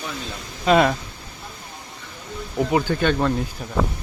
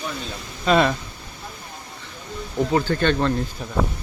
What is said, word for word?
হ্যাঁ, ওপর থেকে একবার নিচটা দেখ।